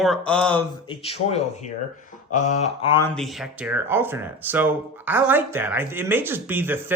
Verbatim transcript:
more of a choil here uh, on the Hectare alternate. So I like that. I, it may just be the